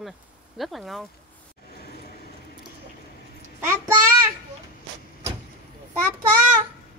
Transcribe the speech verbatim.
nè, rất là ngon. Papa, Papa,